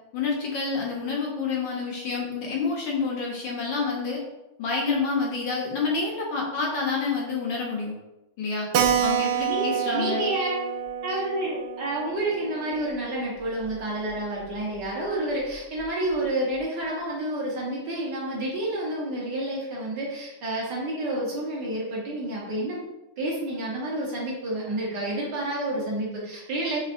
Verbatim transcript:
உணர்ச்சிகள், அந்த உணர்வு பூர்வமான விஷயம், இந்த எமோஷன் போன்ற விஷயமெல்லாம் வந்து பயங்கரமா வந்து இதாவது நம்ம நேர்ல பா பார்த்தா தானே வந்து உணர முடியும். இல்லையா? அவங்க எப்படி பேசுறாங்க? நீங்க யாராவது அ உங்களுக்கு இந்த மாரி ஒரு நல்ல நட்புல உங்க காதலராவா இருக்கலாம். இல்ல யாரோ ஒருவரு இந்த மாரி ஒரு நெடுங்காலமா வந்து ஒரு சந்திப்பே இல்லாம திடீர்னு வந்து உங்க ரியல் லைஃப்ல வந்து அ சந்திக்கிற ஒரு சூழ்நிலை ஏற்பட்டு, நீங்க அப்ப என்ன பேசுனீங்க? அந்த மாரி ஒரு சந்திப்பு வந்திருக்கா? எதிர்பாராத ஒரு சந்திப்பு. Real life